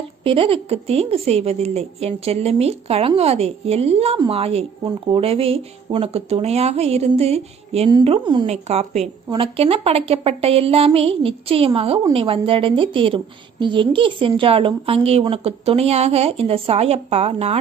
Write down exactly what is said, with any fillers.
பிறருக்கு தீங்கு செய்வதில்லை. என் செல்லமே, கலங்காதே, எல்லாம் மாயை. உன் கூடவே உனக்கு துணையாக இருந்து என்றும் உன்னை காப்பேன். உனக்கென படைக்கப்பட்ட எல்லாமே நிச்சயமாக உன்னை வந்தடைந்தே தீரும். நீ எங்கே சென்றாலும் அங்கே உனக்கு துணையாக இந்த சாயப்பா நான்